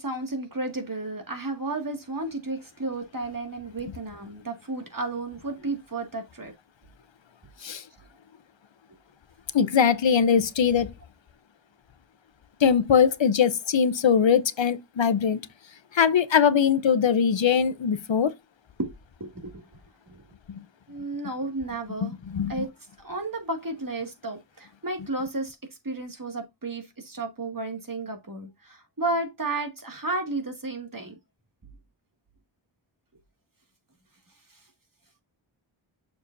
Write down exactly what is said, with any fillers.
Sounds incredible. I have always wanted to explore Thailand and Vietnam. The food alone would be worth the trip. Exactly, and the history, the temples, it just seems so rich and vibrant. Have you ever been to the region before? No, never. It's on the bucket list though. My closest experience was a brief stopover in Singapore, but that's hardly the same thing.